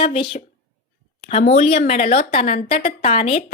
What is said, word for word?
విశ్వ అమూల్యం మెడలో తనంతట తానే